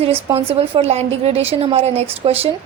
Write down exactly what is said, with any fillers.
Responsible for land degradation हमारा next question.